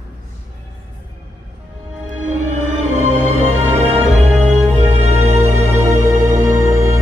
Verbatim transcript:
(no speech)